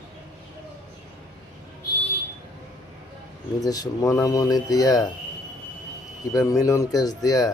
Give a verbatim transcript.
নিজস্ব মনামনি দিয়া কিংবা মিলন কেস দিয়া